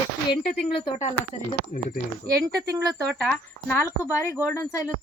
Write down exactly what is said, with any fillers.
ಎಷ್ಟು ಎಂಟು ತಿಂಗಳು ತೋಟ ಅಲ್ವಾ ಸರ್ ಇದು? ಎಂಟು ತಿಂಗಳು ತೋಟ, ನಾಲ್ಕು ಬಾರಿ ಗೋಲ್ಡನ್ ಸಾಯಿಲ್